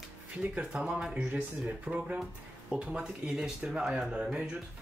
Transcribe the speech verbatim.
Flickr tamamen ücretsiz bir program. Otomatik iyileştirme ayarları mevcut.